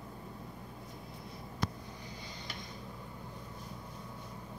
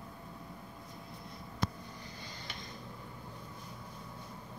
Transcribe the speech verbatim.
(no speech)